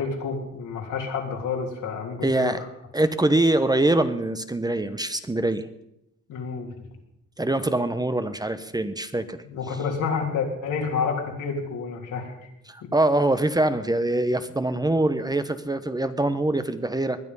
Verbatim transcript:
إيدكو ما فيهاش حد خالص فممكن هي تبقى. اتكو دي قريبه من اسكندريه، مش في اسكندريه، مم. تقريبا في دمنهور ولا مش عارف فين، مش فاكر. وكنت بسمعها في تاريخ معركة إيدكو وأنا مش عارف. اه اه هو في فعلا في يا في دمنهور، هي في, في, في يا في دمنهور يا في البحيره.